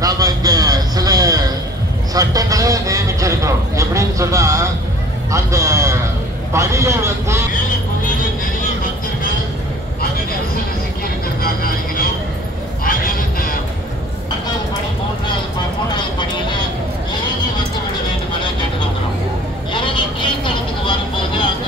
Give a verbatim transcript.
நாம இங்க சில சட்டங்களை நியமிச்சிருக்கோம். எப்படின்னு சொன்னா அந்த பணிகள் வந்து வேலை புள்ளியில் நிறைய பக்தர்கள் அங்க நெரிசல சிக்கி இருக்கிறதாக அறிகிறோம். ஆகிய இந்த இரண்டாவது பணி மூன்றாவது மூன்றாவது பணியில இறங்கி வந்து விட வேண்டும் என கேட்டுக்கொள்கிறோம். இறங்கி கீழ்த்தளத்துக்கு வரும்போது அங்க